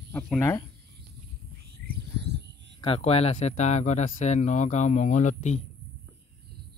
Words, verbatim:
আপোনাৰ কাকোৱাল আছে, তাৰ আগত আছে নগাঁও মঙলতি।